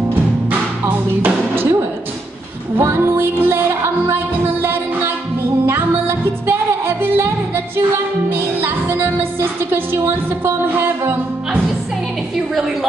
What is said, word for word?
I'll leave you to it. One week later, I'm writing a letter nightly. Now my luck gets better every letter that you write me. Laughing at my sister cause she wants to form a harem. I'm just saying, if you really love